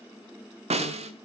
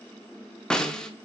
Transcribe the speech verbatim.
(no speech)